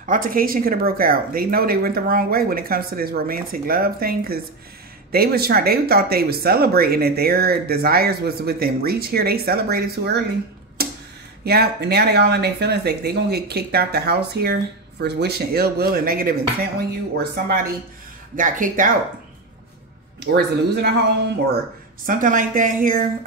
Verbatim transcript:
Altercation could have broke out. They know they went the wrong way when it comes to this romantic love thing, because they was trying. They thought they was celebrating that their desires was within reach here. They celebrated too early. Yeah, and now they all in their feelings. They they gonna get kicked out the house here for wishing ill will and negative intent on you, or somebody got kicked out, or is losing a home, or something like that here.